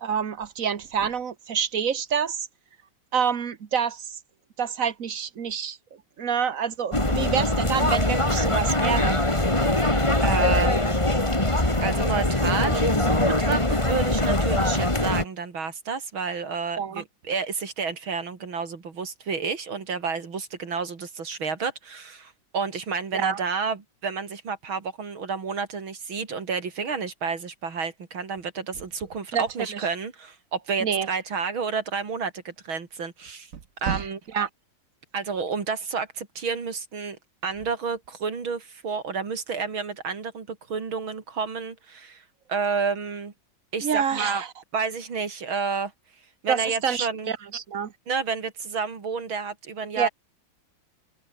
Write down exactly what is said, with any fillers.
ähm, auf die Entfernung verstehe ich das, ähm, dass das halt nicht, nicht, ne, also wie wäre es denn dann, wenn wirklich sowas wäre? Ähm, also neutral so betrachtet würde ich natürlich jetzt sagen, dann war es das, weil äh, ja. wir- er ist sich der Entfernung genauso bewusst wie ich und er weiß, wusste genauso, dass das schwer wird. Und ich meine, wenn er Ja, da, wenn man sich mal ein paar Wochen oder Monate nicht sieht und der die Finger nicht bei sich behalten kann, dann wird er das in Zukunft auch nicht natürlich. können, ob wir jetzt Nee, drei Tage oder drei Monate getrennt sind. Ähm, ja, also um das zu akzeptieren, müssten andere Gründe vor oder müsste er mir mit anderen Begründungen kommen. Ähm, ich sag ja, mal, weiß ich nicht, äh, wenn das er ist jetzt dann schon, schwierig, ne? ne, wenn wir zusammen wohnen, der hat über ein Ja, Jahr